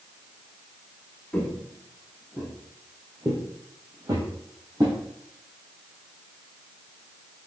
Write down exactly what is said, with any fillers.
(no speech)